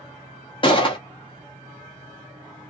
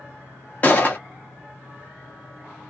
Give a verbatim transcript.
(no speech)